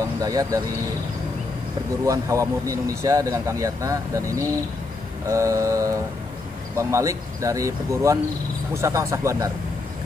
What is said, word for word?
Kang Dayat dari Perguruan Hawa Murni Indonesia dengan Kang Yatna, dan ini eh, Bang Malik dari Perguruan Pusaka Sah Bandar.